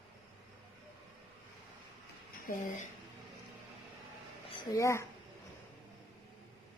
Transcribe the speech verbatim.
Okay. So yeah.